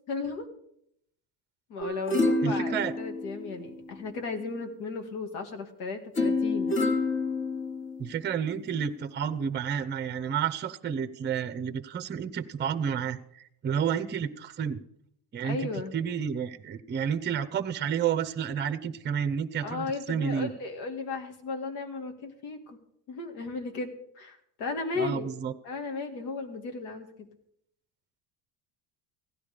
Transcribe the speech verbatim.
ما هو لو ينفع تلات الفكرة ايام يعني احنا كده عايزين منه منه فلوس، عشرة في تلاتة تلاتين. الفكرة إن أنت اللي بتتعاقبي معاه مع يعني مع الشخص اللي تل... اللي بيتخصم، أنت بتتعاقبي معاه، اللي هو أنت اللي بتخصمي. يعني أنت ايوه بتكتبي، يعني أنت العقاب مش عليه هو بس، لا ده عليك أنت كمان، إن أنت هتروحي اه يفضل تخصمي يقول ليه. لي يقول لي بقى حسب الله ونعم الوكيل فيكم. اعملي كده. طب انا أه مالي، بالظبط. طب انا مالي، هو المدير اللي عاوز كده.